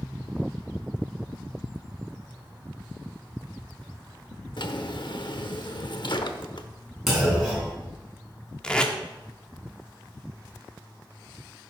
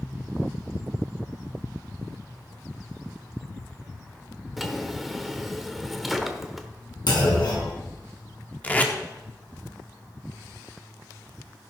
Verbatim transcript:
(no speech)